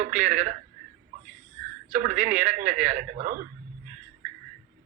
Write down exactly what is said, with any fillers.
Clear కదా. So ఇప్పుడు దీన్ని ఏ రకంగా చేయాలంటే మనం